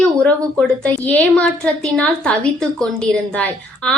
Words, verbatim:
உறவு கொடுத்த ஏமாற்றத்தினால் தவித்துக் கொண்டிருந்தாய்.